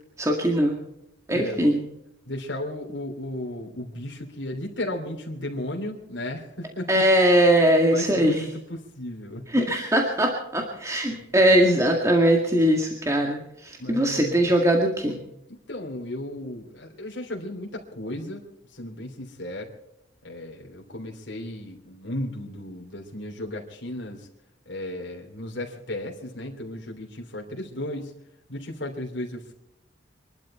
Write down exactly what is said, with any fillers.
Só que não. É, Enfim. deixar o, o, o, o bicho que é literalmente um demônio, né? É Mais isso aí. bonito possível. É exatamente isso, cara. E Mas você tem jogado o quê? então, eu, eu já joguei muita coisa, sendo bem sincero. É, eu comecei o mundo do- das minhas jogatinas é, nos F P S, né? Então eu joguei Team Fortress dois. Do Team Fortress dois eu